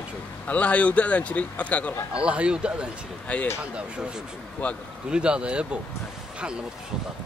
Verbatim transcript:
الله يودأ أن شري أتكا كرقة الله يودأ أن شري هي الحمد لله شو شو واقف دوني هذا يبو حنا بتشوطات